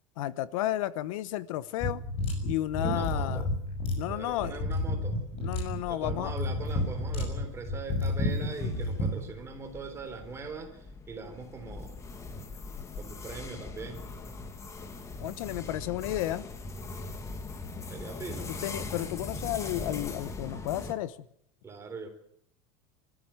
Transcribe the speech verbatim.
Ajá, el tatuaje de la camisa, el trofeo y Una una... moto. No, no, no. Queremos una moto. No, no, no. Entonces podemos Vamos hablar con la, podemos hablar con la empresa de esta vela y que nos patrocine una moto de esas de las nuevas y la damos como, como un premio también. a... Cónchale, me parece buena idea. Sería Tú fino. teni- Pero tú conoces al, al- al que nos puede hacer eso. Claro, yo.